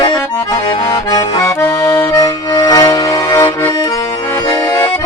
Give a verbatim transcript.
(no speech)